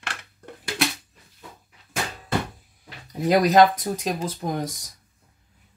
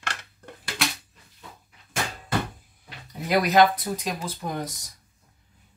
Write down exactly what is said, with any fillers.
And here we have two tablespoons